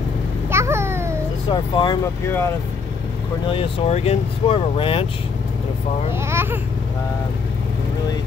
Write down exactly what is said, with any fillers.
Yahoo! This is our farm up here out of Cornelius, Oregon. It's more of a ranch than a farm. Yeah. Um, we really